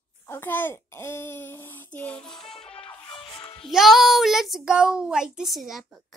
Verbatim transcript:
Okay, uh, dude. Yo, let's go. Like, this is epic.